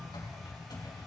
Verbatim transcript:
(no speech)